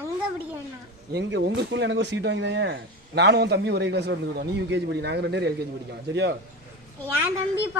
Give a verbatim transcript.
எங்க உங்க ஸ்கூல்ல எனக்கு ஒரு சீட் வாங்கி தான். நானும் தம்பி ஒரே கிளாஸ்ல இருந்துட்டோம். நீ யூகேஜி படி, நாங்க ரெண்டு பேரும் எல்கேஜி படிக்கலாம். சரியா? என் தம்பி